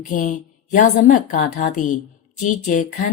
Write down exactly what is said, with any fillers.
ခင်ရာဇမတ်ကာထားသည့်ကြီးကျယ်ခမ်း